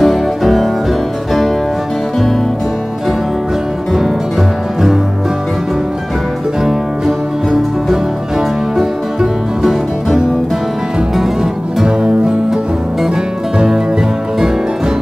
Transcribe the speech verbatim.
(no speech)